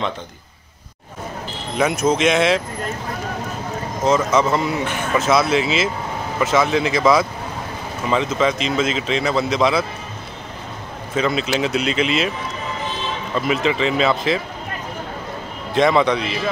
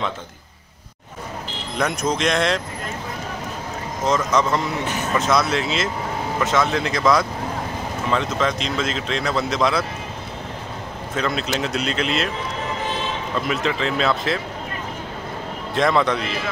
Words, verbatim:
माता दी। लंच हो गया है और अब हम प्रसाद लेंगे। प्रसाद लेने के बाद हमारी दोपहर तीन बजे की ट्रेन है वंदे भारत, फिर हम निकलेंगे दिल्ली के लिए। अब मिलते हैं ट्रेन में आपसे। जय माता दी।